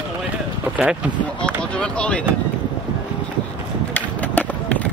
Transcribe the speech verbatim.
Okay. I'll, I'll do an ollie then.